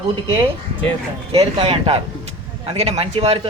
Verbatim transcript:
బూటికే చేరుతాయి అంటారు. అందుకని మంచి వారితో